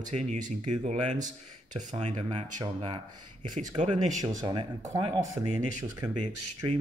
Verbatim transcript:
in using Google Lens to find a match on that. If it's got initials on it, and quite often the initials can be extremely